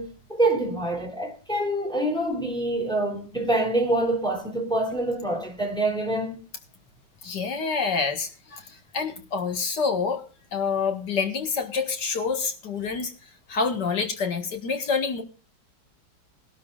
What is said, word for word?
They're divided. It can, uh, you know, be um, depending on the person to person and the project that they are given. Yes. And also, uh, blending subjects shows students how knowledge connects. It makes learning